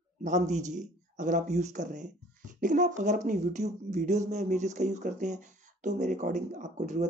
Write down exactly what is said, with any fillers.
नाम दीजिए अगर आप यूज़ कर रहे हैं। लेकिन आप अगर अपनी यूट्यूब वीडियोज़ में इमेजेस का यूज़ करते हैं तो मेरे अकॉर्डिंग आपको ज़रूरत